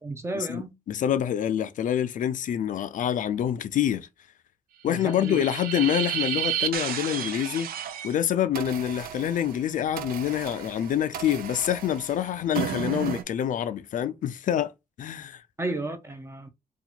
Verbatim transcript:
فرنساوي بس- اه. بسبب الاحتلال الفرنسي انه قعد عندهم كتير. واحنا برضو الى حد ما احنا اللغة التانية عندنا انجليزي، وده سبب من ان الاحتلال الانجليزي قعد مننا عندنا كتير، بس احنا بصراحة احنا اللي خليناهم يتكلموا عربي، فاهم؟ ايوه يعني ما